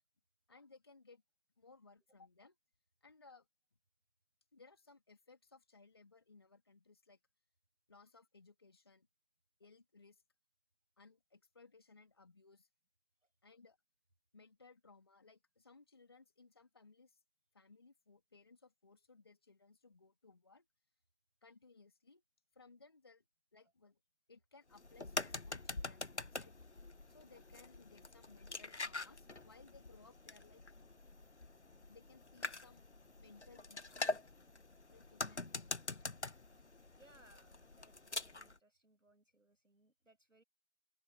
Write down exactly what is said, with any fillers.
and they can get more work from them. And uh, there are some effects of child labor in our countries, like loss of education, health risk, and exploitation and abuse, and mental trauma. Like some children in some families, family for, parents of forced their children to go to work continuously. From them, the like well, it can apply stress on children also. So they can get some mental traumas while they grow up. They are like they can feel some mental issues. Like you can Yeah, that's very interesting points you were saying. That's very